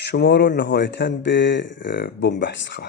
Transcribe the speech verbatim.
شما رو نهایتاً به بنبست خواهد